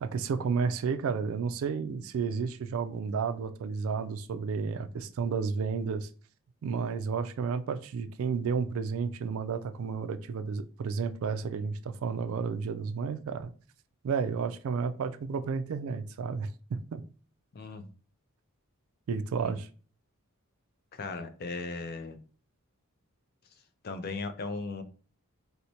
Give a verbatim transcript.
aquecer o comércio aí, cara. Eu não sei se existe já algum dado atualizado sobre a questão das vendas, mas eu acho que a maior parte de quem deu um presente numa data comemorativa, des- por exemplo, essa que a gente tá falando agora, do Dia das Mães, cara, velho, eu acho que a maior parte comprou pela internet, sabe? Hum, O que que tu acha? cara, é, também é é um,